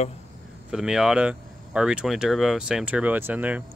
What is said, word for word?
For the Miata R B twenty turbo, same turbo it's in there.